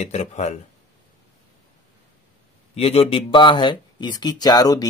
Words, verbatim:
क्षेत्रफल। ये जो डिब्बा है इसकी चारों